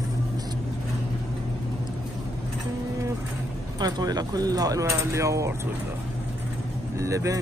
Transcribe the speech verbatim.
طويلة كلها أنواع الياغورت واللبن.